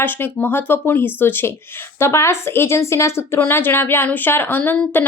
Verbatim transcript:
તપાસનો એક મહત્વપૂર્ણ હિસ્સો છે। તપાસ એજન્સીના સૂત્રોના જણાવ્યા અનુસાર અનંતનાગ